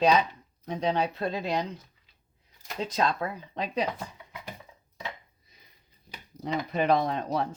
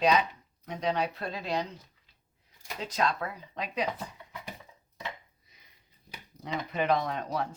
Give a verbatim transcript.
that, and then I put it in the chopper like this. And I put it all in at once.